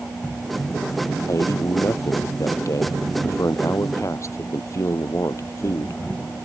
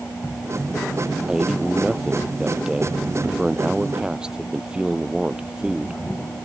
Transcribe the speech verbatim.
I had eaten nothing that day. For an hour past had been feeling the want of food.